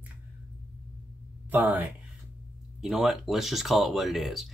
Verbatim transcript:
Fine. You know what? Let's just call it what it is.